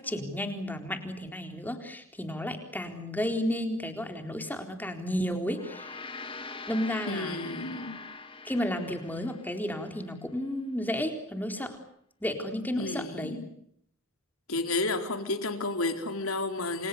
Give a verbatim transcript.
triển nhanh và mạnh như thế này nữa thì nó lại càng gây nên cái, gọi là, nỗi sợ nó càng nhiều ấy. Đâm ra là Ừm. khi mà làm việc mới hoặc cái gì đó thì nó cũng dễ có nỗi sợ, dễ có những cái nỗi sợ đấy. Ừm. Chị nghĩ là không chỉ trong công việc không đâu mà ngay